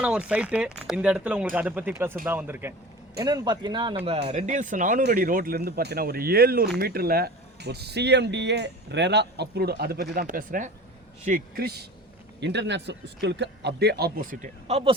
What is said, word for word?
ஒரு சைட்டு இந்த இடத்துல உங்களுக்கு அதை பற்றி பேச தான் வந்திருக்கேன். என்னென்னு பார்த்தீங்கன்னா நம்ம ரெட் ஹில்ஸ் நானூறு அடி ரோட்லேருந்து பார்த்தீங்கன்னா ஒரு ஏழ்நூறு மீட்டரில் ஒரு சிஎம்டிஏ ரெரா அப்ரூவ்டு அதை பற்றி தான் பேசுகிறேன். ஸ்ரீ கிரிஷ் இன்டர்நேஷ்னல் ஸ்கூலுக்கு அப்படியே ஆப்போசிட்டு ஆப்போசிட்